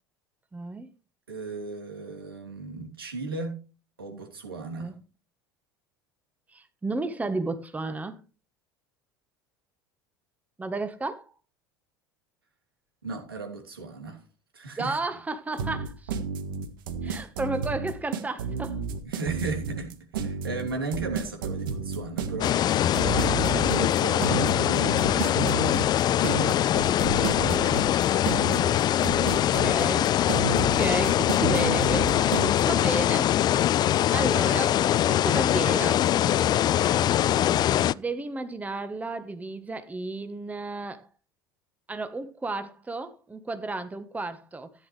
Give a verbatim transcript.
Ok. Ehm, Cile o Ok. Botswana? Non mi sa di Botswana. Madagascar? No, era Botswana. Ah! Proprio quello che ho scartato. Eh, ma neanche a me sapevo di Botswana, però Ok, ok, bene, bene, va bene. Allora, questa catena devi immaginarla divisa in... eh, allora, un quarto, un quadrante, un quarto